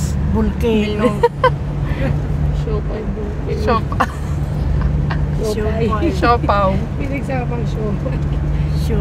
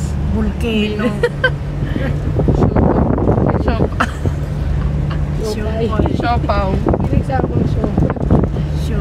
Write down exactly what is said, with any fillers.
Volcano. Siopaw. Siopaw. Pinagsapang siopaw.